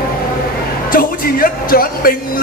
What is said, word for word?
就好似一盞明